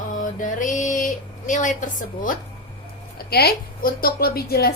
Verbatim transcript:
uh, dari nilai tersebut. Oke, okay? Untuk lebih jelas